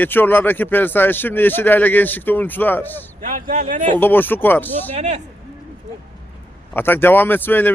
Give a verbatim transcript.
Geçiyorlar rakip yarı sahaya. Şimdi Yeşilyayla Gençlik'te oyuncular. Solda boşluk var. Atak devam etmeyle